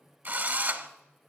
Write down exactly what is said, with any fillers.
(no speech)